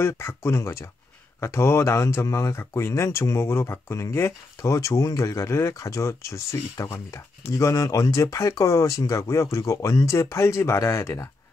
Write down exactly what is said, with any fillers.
바꾸는 거죠. 그러니까 더 나은 전망을 갖고 있는 종목으로 바꾸는 게 더 좋은 결과를 가져줄 수 있다고 합니다. 이거는 언제 팔 것인가고요. 그리고 언제 팔지 말아야 되나.